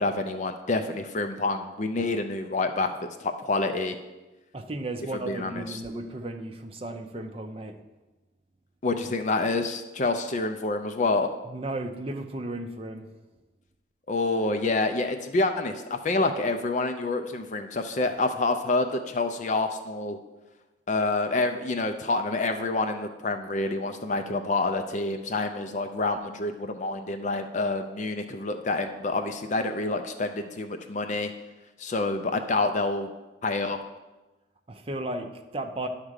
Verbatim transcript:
have anyone. Definitely Frimpong. We need a new right back that's top quality. I think there's one other reason that would prevent you from signing Frimpong, mate. What do you think that is? Chelsea are in for him as well? No, Liverpool are in for him. Oh, yeah. Yeah, to be honest, I feel like everyone in Europe's in for him. Because I've, said, I've, I've heard that Chelsea, Arsenal, uh, every, you know, Tottenham, everyone in the Prem really wants to make him a part of their team. Same as like Real Madrid wouldn't mind him. Like uh, Munich have looked at him, but obviously they don't really like spending too much money. So, but I doubt they'll pay up. I feel like that. But